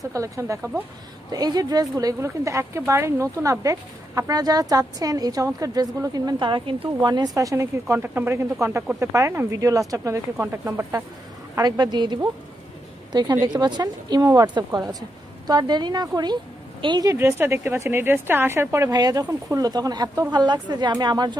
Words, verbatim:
Collection দেখাবো। তো এই যে ড্রেসগুলো এগুলো কিন্তু একেবারে নতুন আপডেট। আপনারা যারা চাচ্ছেন এই চমৎকার ড্রেসগুলো কিনবেন তারা কিন্তু ওয়ান এস ফ্যাশনে কন্ট্যাক্ট নাম্বারে কিন্তু কন্ট্যাক্ট করতে পারেন। আমি ভিডিও লাস্টে আপনাদেরকে কন্ট্যাক্ট নাম্বারটা আরেকবার দিয়ে দিব। তো এখানে দেখতে পাচ্ছেন ইমো হোয়াটসঅ্যাপ করা আছে। তো আর দেরি না করি, এই যে ড্রেসটা দেখতে পাচ্ছেন এই ড্রেসটা আসার পরে ভাইয়া যখন খুললো তখন এত ভালো লাগছে যে আমি আমার